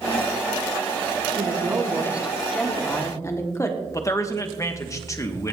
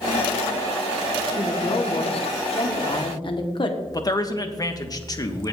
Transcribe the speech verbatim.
Even though what deadline and it could. But there is an advantage too.